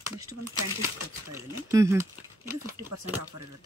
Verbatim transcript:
Next ಒಂದು fancy skirts ಇದೀನಿ. ಇದು ಫಿಫ್ಟಿ ಪರ್ಸೆಂಟ್ ಆಫರ್ ಇರುತ್ತೆ.